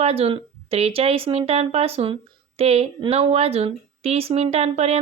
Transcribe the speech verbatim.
वाजून त्रेचाळीस मिनिटांपासून ते नऊ वाजून तीस मिनिटांपर्यंत